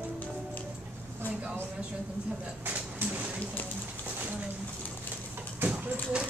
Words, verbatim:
I think all restaurants have that. Um,